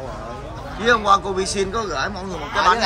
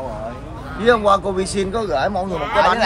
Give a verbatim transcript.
Với hôm qua cô Vi Xin có gửi mọi người một cái bánh